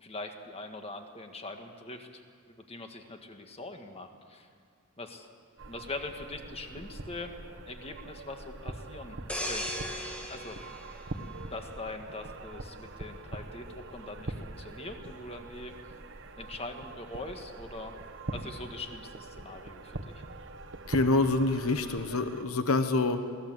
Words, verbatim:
vielleicht die eine oder andere Entscheidung trifft, über die man sich natürlich Sorgen macht. Was, was wäre denn für dich das schlimmste Ergebnis, was so passieren könnte? Also, dass, dein, dass das mit den drei D-Druckern dann nicht funktioniert und du dann die Entscheidung bereust? Oder was ist so das schlimmste Szenario für dich? Genau so in die Richtung. So, sogar so